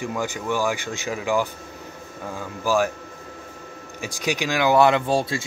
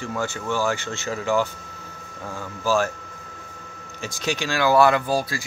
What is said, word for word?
too much, it will actually shut it off. Um, but it's kicking in a lot of voltage